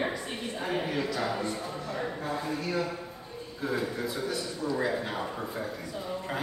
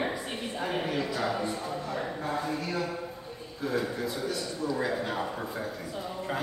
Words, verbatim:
Heel copy. Copy heel. Good, good. So this is where we're at now, perfecting.